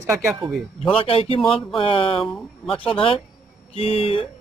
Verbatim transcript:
इसका क्या खूबी है? झोला का एक ही मकसद है कि